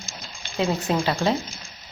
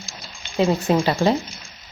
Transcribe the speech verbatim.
ते मिक्सिंग टाकलं आहे.